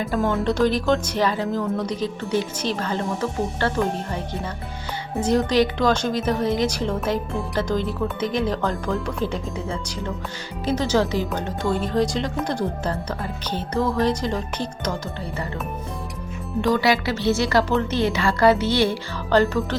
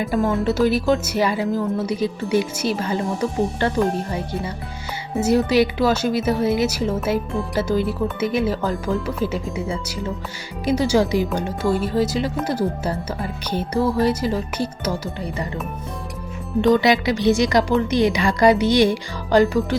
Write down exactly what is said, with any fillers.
একটা মণ্ড তৈরি করছে আর আমি অন্যদিকে একটু দেখছি ভালো মতো পুরটা তৈরি হয় কিনা। যেহেতু একটু অসুবিধা হয়ে গেছিলো তাই পুরটা তৈরি করতে গেলে অল্প অল্প ফেটে ফেটে যাচ্ছিল, কিন্তু যতই বলো তৈরি হয়েছিল কিন্তু দুর্দান্ত, আর খেতেও হয়েছিল ঠিক ততটাই দারুণ। ডোটা একটা ভেজে কাপড় দিয়ে ঢাকা দিয়ে অল্প একটু